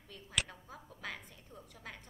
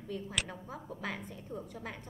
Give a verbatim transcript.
vì khoản đóng góp của bạn sẽ thưởng cho bạn trong